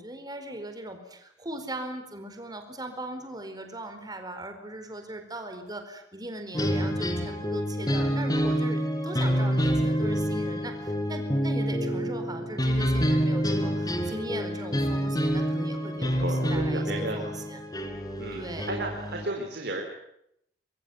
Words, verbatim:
我觉得应该是一个这种互相怎么说呢，互相帮助的一个状态吧，而不是说就是到了一个一定的年龄，然后就全部都切掉了。那如果就是都想找年轻人，都是新人，那那那也得承受好像就是这些新人没有什么经验的这种风险，那可能也会给公司带来一些风险。嗯，他对。他他就你自己儿